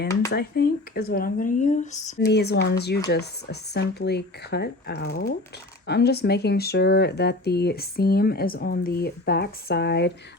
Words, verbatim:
I think is what I'm going to use. These ones you just simply cut out. I'm just making sure that the seam is on the back side.